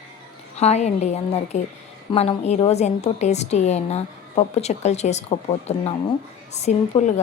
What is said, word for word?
Hi అండి అందరికీ. మనం ఈరోజు ఎంతో టేస్టీ అయిన పప్పు చెక్కలు చేసుకోపోతున్నాము. సింపుల్గా